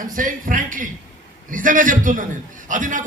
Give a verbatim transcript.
I'm saying frankly, నిజంగా చెప్తున్నా నేను. అది నాకు